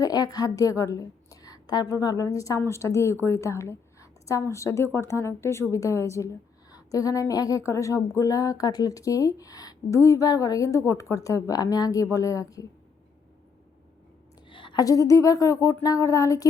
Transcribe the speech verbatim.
এক হাত দিয়ে করলে। তারপর ভাবলাম যে চামচটা দিয়েই করি, তাহলে তো চামচটা দিয়ে করতে অনেকটাই সুবিধা হয়েছিল। তো এখানে আমি এক এক করে সবগুলা কাটলেটকেই দুইবার করে কিন্তু কোট করতে হবে, আমি আগে বলে রাখি। আর যদি দুইবার করে কোট না করে তাহলে কি